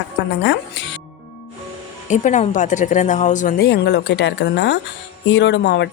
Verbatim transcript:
Back பண்ணுங்கள். இப்போ நம்ம பார்த்துட்டு இருக்கிற இந்த ஹவுஸ் வந்து எங்கே லொக்கேட்டாக இருக்குதுன்னா ஈரோடு மாவட்டம்